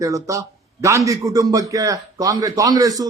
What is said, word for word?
ಹೇಳುತ್ತಾ ಗಾಂಧಿ ಕುಟುಂಬಕ್ಕೆ ಕಾಂಗ್ರೆಸ್ ಕಾಂಗ್ರೆಸ್